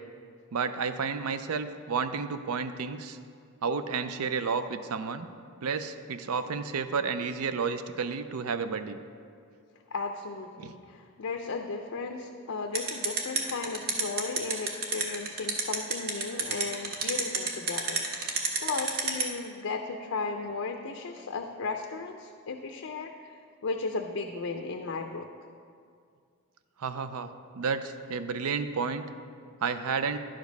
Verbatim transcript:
but I find myself wanting to point things out and share a laugh with someone. Plus, it's often safer and easier logistically to have a buddy. Absolutely. There's a difference, uh, there's a different kind of joy in experiencing something new and beautiful together. Plus, you get to try more dishes at restaurants if you share, which is a big win in my book. Ha ha ha, that's a brilliant point. I hadn't